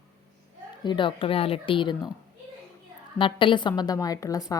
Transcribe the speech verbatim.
ഈ ഡോക്ടറെ അലട്ടിയിരുന്നു. നട്ടല് സംബന്ധമായിട്ടുള്ള